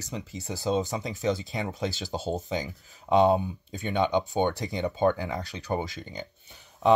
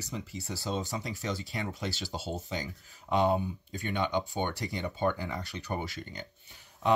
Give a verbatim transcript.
replacement pieces, so if something fails, you can replace just the whole thing um, if you're not up for taking it apart and actually troubleshooting it.